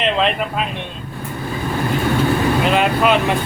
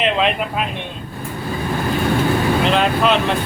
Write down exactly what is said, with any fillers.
ไว้สักพักหนึ่งเวลาทอดมัน